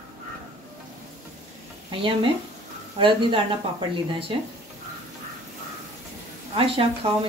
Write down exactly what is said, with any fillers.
અહીંયા મેં અડદની દાળના પાપડ લીધા છે. આ શાક ખાવામાં